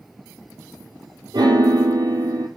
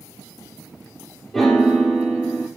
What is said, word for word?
(no speech)